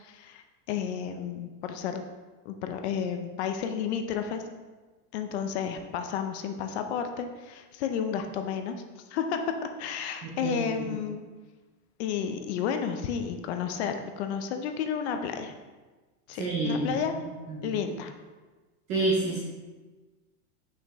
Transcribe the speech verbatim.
eh, por ser eh, países limítrofes, entonces pasamos sin pasaporte, sería un gasto menos. Eh, y, y bueno, sí, y conocer, conocer, yo quiero una playa, sí, una playa Sí. linda. Sí, sí, sí.